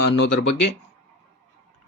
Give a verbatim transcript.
ಅನ್ನೋದರ ಬಗ್ಗೆ